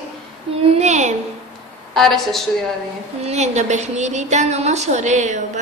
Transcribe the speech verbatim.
Ναι. Άρεσε σου δηλαδή? Ναι, το παιχνίδι ήταν όμως ωραίο.